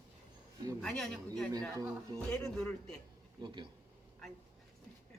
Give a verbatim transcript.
아니 아니 그게 아니라 얘를 누를 때 여기요. 아니